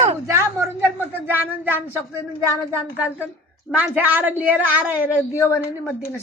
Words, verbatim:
जा मरून जाईल मग जाणं जाणं शकतो जाणं जाणं चालतं माणसं आर लिएर आर हेरेर दियो भने नि म दिन